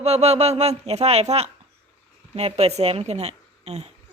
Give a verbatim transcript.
เบิ้งเบิ้งเบิ้งเบิ้งอย่าฟ้าอย่าฟ้าแม่เปิดแสงมันขึ้นฮะอ่ะ